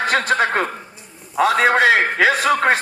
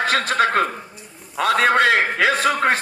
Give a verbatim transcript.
రక్షించుటకు ఆ దేవుడే యేసుక్రీస్తు